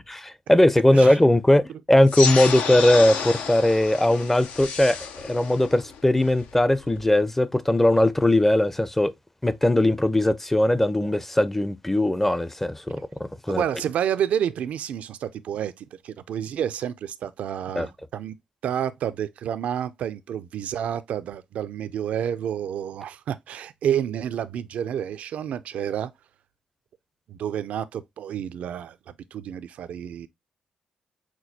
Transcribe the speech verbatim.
Eh beh, secondo me comunque è anche un modo per eh, portare a un altro, cioè era un modo per sperimentare sul jazz, portandolo a un altro livello, nel senso mettendo l'improvvisazione, dando un messaggio in più, no? Nel senso, Ma cosa ne guarda, se pensi? vai a vedere i primissimi sono stati poeti, perché la poesia è sempre stata Certo. cantata, declamata, improvvisata da- dal Medioevo e nella Beat Generation c'era dove è nato poi il- l'abitudine di fare i